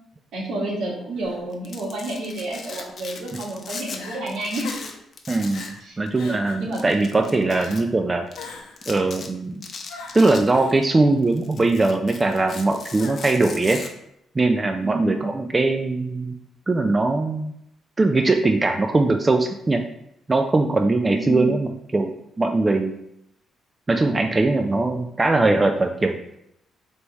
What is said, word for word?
Nói chung là bây giờ cũng nhiều những mối quan hệ như thế ấy, kiểu mọi người ước mong mối quan hệ nó rất là nhanh. Ừm, nói chung là Nhưng mà tại vì có thể là như kiểu là ờ, tức là do cái xu hướng của bây giờ với cả là mọi thứ nó thay đổi ấy, nên là mọi người có một cái, tức là nó tức là cái chuyện tình cảm nó không được sâu sắc nha, nó không còn như ngày xưa nữa mà kiểu mọi người, nói chung là anh thấy là nó khá là hời hợt và kiểu